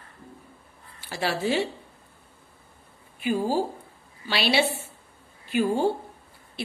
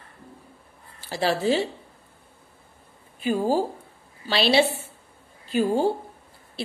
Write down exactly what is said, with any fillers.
அதாவது Q minus Q